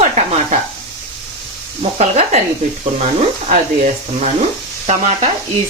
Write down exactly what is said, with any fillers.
టమాటా ముక్కలుగా తరిగి పెట్టుకున్నాను, అది వేస్తున్నాను. టమాటా ఈ